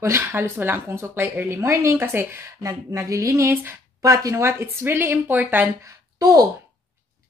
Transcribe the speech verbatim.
wala, halos wala akong suklay early morning kasi nag, naglilinis. But you know what? It's really important to